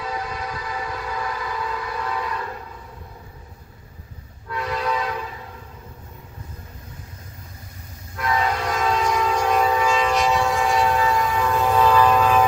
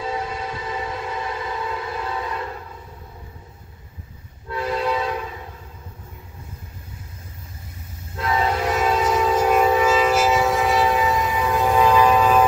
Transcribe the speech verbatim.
(no speech)